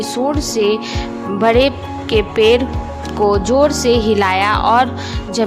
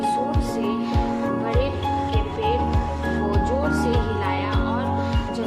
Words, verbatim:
जोर से बड़े के पेड़ को जोर से हिलाया और